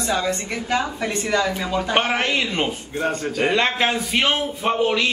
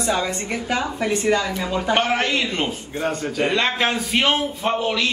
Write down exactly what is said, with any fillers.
Sabe, así que está. Felicidades, mi amor. Para irnos, gracias, Chay. La canción favorita.